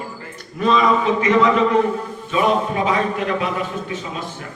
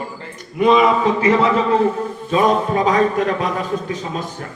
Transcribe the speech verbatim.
ନୂଆ ପ୍ରତିହେବା ଯୋଗୁଁ ଜଳ ପ୍ରବାହିତରେ ବାଧା ସୃଷ୍ଟି ସମସ୍ୟା।